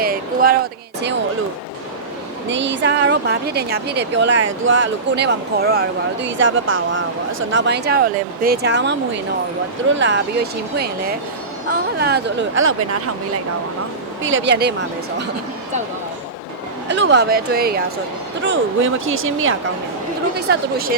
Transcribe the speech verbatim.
ကိုကတော့တကယ်ချင်းကိုအဲ့လိုနေရီစားကတော့ဘာဖြစ်တယ်ညာဖြစ်တယ်ပြောလိုက်ရင် तू ကအဲ့လိုကိုနဲ့ပါမခေါ်တော့တာတော့ तू ရီစားပဲပါသွားတာပေါ့အဲ့ဆိုနောက်ပိုင်းကျတော့လဲဘယ်ချာမှမဝင်တော့ဘူးပေါ့သူတို့လာပြီးရရှင်ဖွင့်ရင်လဲအော်ဟလာဆိုအဲ့လိုအဲ့လောက်ပဲနားထောင်ပေးလိုက်တာပေါ့နော်ပြီးလဲပြန်တဲ့မှာပဲဆိုကြောက်သွားတာပေါ့အဲ့လိုပါပဲအတွေ့အကြုံဆိုသူတို့ဝင်မဖြည့်ရှင်းမိရကောင်းတယ်သူတို့ကိစ္စသူတို့